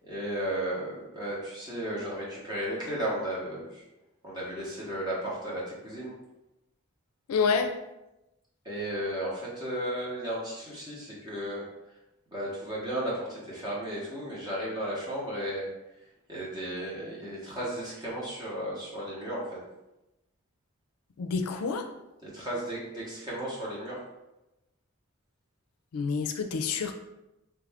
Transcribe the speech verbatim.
Et euh, bah, tu sais, je viens de récupérer les clés là. On a, on avait laissé le- l'appart à tes cousines. Ouais. Et euh, en fait, euh, il y a un petit souci, c'est que bah, tout va bien, la porte était fermée et tout, mais j'arrive dans la chambre et il y a des, il y a des traces d'excréments sur, euh, sur les murs en fait. Des quoi? Des traces d'ex- d'excréments sur les murs. Mais est-ce que t'es sûr?